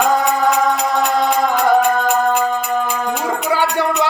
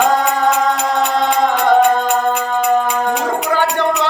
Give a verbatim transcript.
రాజ్యంలో